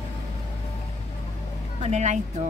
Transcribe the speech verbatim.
On the light though.